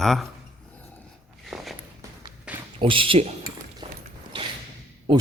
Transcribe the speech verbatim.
Ah. Oh shit.